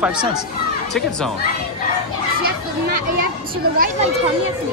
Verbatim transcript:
Five cents. Ticket zone. So, you have to, you have, so the white lights come, you have to